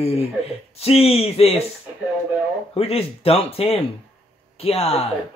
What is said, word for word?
Jesus! Who just dumped him? God.